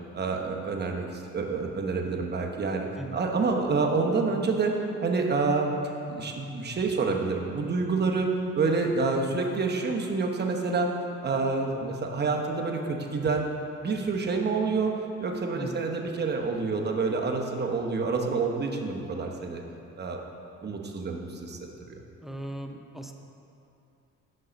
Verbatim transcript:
eee, önermek ist ö ö önerebilirim belki yani. Hı hı. A ama, eee, ondan önce de, hani, emm, ş bir şey sorabilirim. Bu duyguları, böyle, aaa, sürekli yaşıyor musun yoksa mesela, aaa, mesela hayatında böyle kötü giden bir sürü şey mi oluyor yoksa böyle senede bir kere oluyor da böyle ara sıra oluyor, ara sıra olduğu için mi bu kadar seni, eee, umutsuz ve mutsuz hissettiriyor? Emm, as